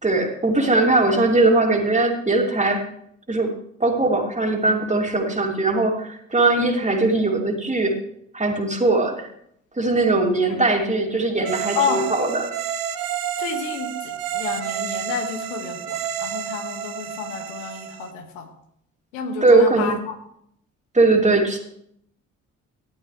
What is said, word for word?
对，我不喜欢看偶像剧的话，感觉别的台就是包括网上一般不都是偶像剧，然后中央一台就是有的剧还不错，就是那种年代剧，就是演的还挺好的。哦，最近两年年代剧特别火，然后他们都会放到中央一套再放，要么就中对，我央八。可能，对对对，